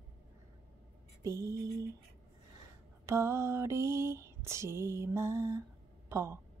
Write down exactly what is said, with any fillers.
B 버리지마 버